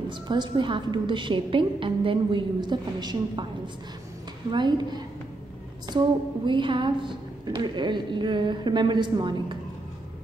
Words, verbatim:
First we have to do the shaping and then we use the finishing files, right? So we have, remember this morning,